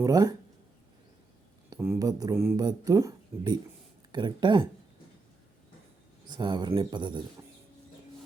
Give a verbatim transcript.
ನೂರ ತೊಂಬತ್ತೊಂಬತ್ತು ಡಿ ಕರೆಕ್ಟಾ? ಸಾವಿರನೇ ಪದದ